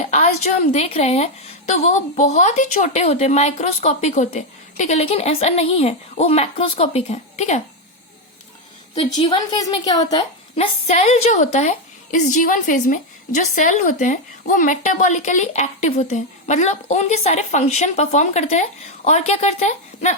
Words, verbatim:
आज जो हम देख रहे हैं तो वो बहुत ही छोटे होते, माइक्रोस्कोपिक होते, ठीक है, लेकिन ऐसा नहीं है, वो मैक्रोस्कोपिक है, ठीक है। तो जीवन फेज में क्या होता है ना, सेल जो होता है, इस जीवन फेज में जो सेल होते हैं वो मेटाबॉलिकली एक्टिव होते हैं, मतलब उनके सारे फंक्शन परफॉर्म करते हैं और क्या करते हैं ना,